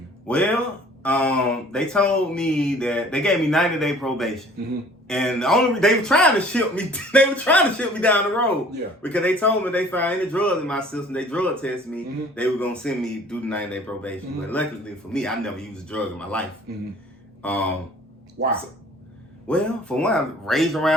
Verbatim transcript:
Well, um, they told me that they gave me ninety day probation. Mm-hmm. And the only they were trying to ship me, they were trying to ship me down the road. Yeah. Because they told me they found any drugs in my system, they drug tested me, mm-hmm. they were gonna send me do the ninety day probation. Mm-hmm. But luckily for me, I never used a drug in my life. Mm-hmm. Um, wow. So, well, for one, I raised around.